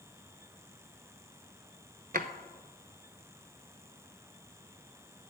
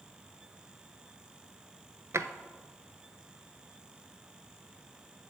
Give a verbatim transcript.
(no speech)